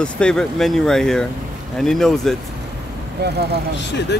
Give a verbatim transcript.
His favorite menu right here, and he knows it. Shit, they